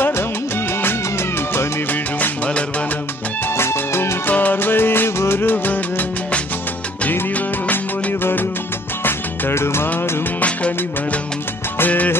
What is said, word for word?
பரம் பனி விழும் மலர்வனம் உன் பார்வை ஒருவரம் இனி வரும் முனிவரும் தடுமாறும் கனிமரம்